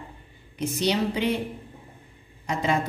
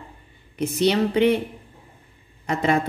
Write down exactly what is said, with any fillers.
que siempre ha tratado